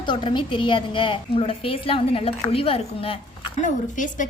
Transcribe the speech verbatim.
தோற்றமே தெரியாதுங்க. உங்களோட ஃபேஸ்லாம் வந்து நல்ல பொலிவாக இருக்குங்க. ஆனால் ஒரு ஃபேஸ் பேக்